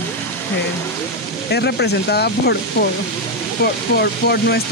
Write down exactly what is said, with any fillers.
que es representada por, por, por, por, por nuestro